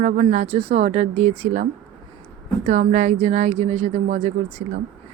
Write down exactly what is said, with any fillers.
আবার নাচোসও অর্ডার দিয়েছিলাম, তো আমরা একজন আরেকজনের সাথে মজা করছিলাম।